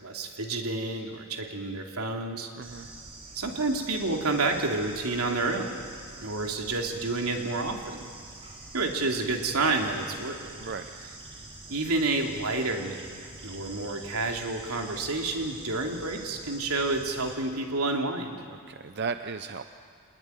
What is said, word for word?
less fidgeting or checking their phones. Hmm. Sometimes people will come back to their routine on their own or suggest doing it more often, which is a good sign that it's working. Right. Even a lighter or more casual conversation during breaks can show it's helping people unwind. Okay, that is help.